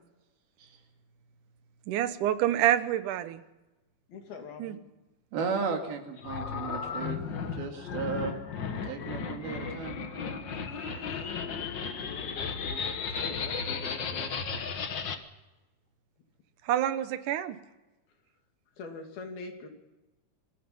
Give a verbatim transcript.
Yes, welcome everybody. What's that, Robin? Hmm. Oh, I can't complain too much, dude. Just uh, taking it one day at a time. How long was the camp? Sunday, Sunday.